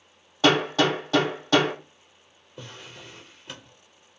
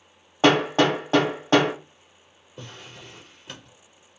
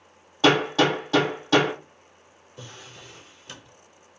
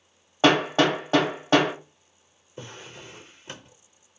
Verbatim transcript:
(no speech)